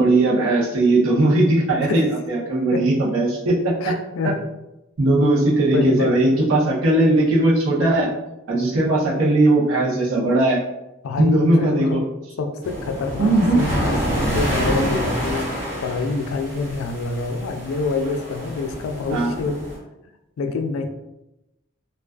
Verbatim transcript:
बढ़िया भैंस थे, ये दोनों ही दिखाया है यहाँ पे आकर बढ़िया भैंस है। दोनों उसी वही तरीके से भाई, बात। एक के पास अकल है लेकिन वो छोटा है, और जिसके पास अकल नहीं है वो भैंस जैसा बड़ा है। भाई दोनों का देखो। सबसे खतरनाक सीन जो मैंने देखा कि पढ़ाई लिखाई में ध्यान लगाओ, आई ए एस बनो, इसका हाँ भविष्य हो, लेकिन नहीं,